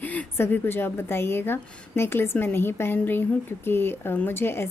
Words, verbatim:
सभी कुछ आप बताइएगा। नेकलेस मैं नहीं पहन रही हूँ क्योंकि मुझे